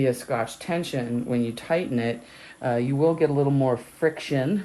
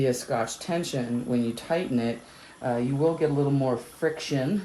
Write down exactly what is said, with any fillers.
A scotch tension, when you tighten it, uh, you will get a little more friction